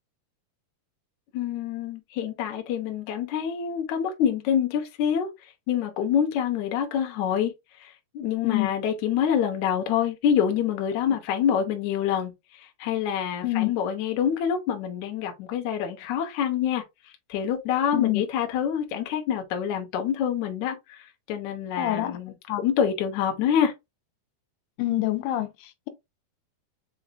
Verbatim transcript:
Ừm, hiện tại thì mình cảm thấy có mất niềm tin chút xíu, nhưng mà cũng muốn cho người đó cơ hội. Nhưng Ừm. mà đây chỉ mới là lần đầu thôi, ví dụ như mà người đó mà phản bội mình nhiều lần, hay là Ừm. phản bội ngay đúng cái lúc mà mình đang gặp một cái giai đoạn khó khăn nha, thì lúc đó mình Ừm. nghĩ tha thứ chẳng khác nào tự làm tổn thương mình đó, cho nên Rồi là, đó, ừm, ờ. cũng tùy trường hợp nữa ha. Ừm, đúng rồi.